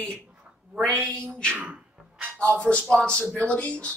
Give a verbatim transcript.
range of responsibilities